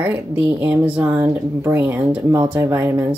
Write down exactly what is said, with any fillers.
The Amazon brand multivitamins